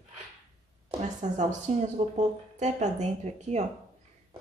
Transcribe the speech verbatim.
essas alcinhas, vou pôr até pra dentro aqui, ó.